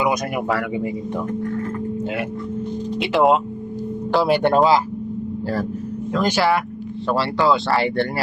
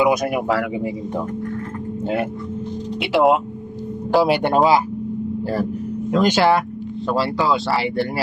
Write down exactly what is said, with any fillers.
Turo ko sa inyo paano gamitin to. Ayan. Ito, ito may dalawa. Ayan. Yung isa, sa so, kanto, sa idle niya.